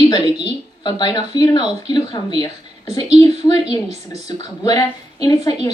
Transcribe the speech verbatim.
Die billetjie, wat byna vier komma vyf kilogram weeg, is 'n uur voor Enies se besoek gebore en het sy eerste